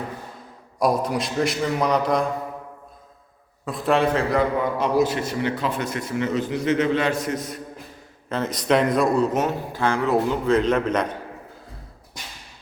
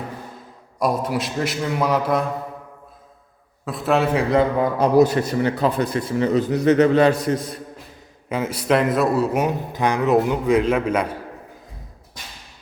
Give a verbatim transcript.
altmış beş min manata. Müxtəlif evlər var. Abor seçimini, kafe seçimini özünüz də edə bilərsiniz. Yəni istəyinizə uyğun təmir olunub verilə bilər.